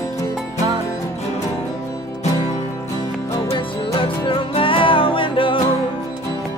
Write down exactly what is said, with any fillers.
out of control. Oh, when she looks through my window,